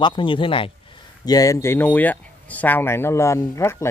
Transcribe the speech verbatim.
bắp nó như thế này. Về anh chị nuôi á, sau này nó lên rất là